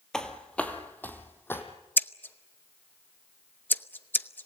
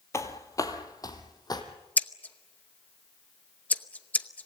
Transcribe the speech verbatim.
(no speech)